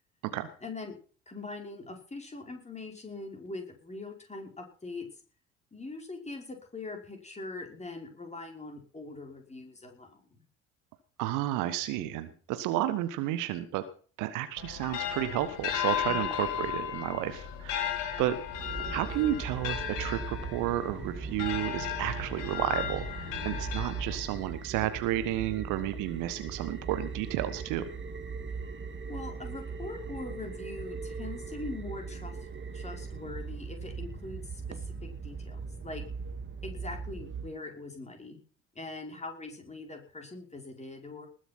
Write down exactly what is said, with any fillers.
Okay. And then combining official information with real time updates usually gives a clearer picture than relying on older reviews alone. Ah, I see. And that's a lot of information, but that actually sounds pretty helpful. So I'll try to incorporate it in my life. But how can you tell if a trip report or review is actually reliable and it's not just someone exaggerating or maybe missing some important details too? Well, a report or review tends to be more trust trustworthy if it includes specific details, like exactly where it was muddy and how recently the person visited, or